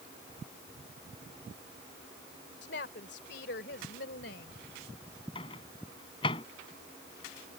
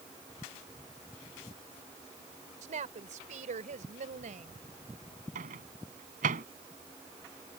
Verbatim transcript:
Snap and speed are his middle name.